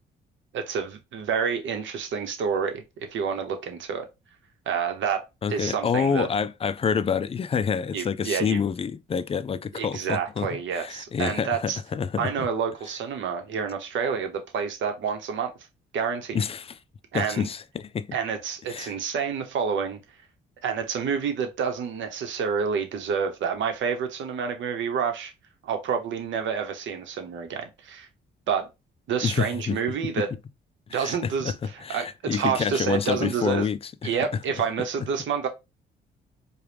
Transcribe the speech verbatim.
It's a very interesting story if you want to look into it. Uh, that is Okay. something Oh, that I've I've heard about it. Yeah, yeah. It's you, like a yeah, C you movie that get like a cult exactly, following. yes. And that's, I know a Yeah. local cinema here in Australia that plays that once a month, guaranteed. That's And insane. and it's it's insane the following. And it's a movie that doesn't necessarily deserve that. My favorite cinematic movie, Rush, I'll probably never ever see in the cinema again. But this strange movie that doesn't des I, it's You could harsh to catch it say it once every doesn't four deserve. weeks. Yep, if I miss it this month,